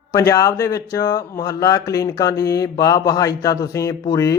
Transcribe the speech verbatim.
ਪੰਜਾਬ ਦੇ ਵਿੱਚ ਮੁਹੱਲਾ ਕਲੀਨਿਕਾਂ ਦੀ ਵਾਹ ਵਹਾਈ ਤਾਂ ਤੁਸੀਂ ਪੂਰੀ